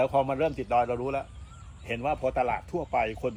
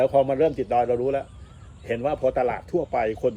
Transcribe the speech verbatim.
แล้วพอมันเริ่มติดดอยเรารู้แล้วเห็นว่าพอตลาดทั่วไปคน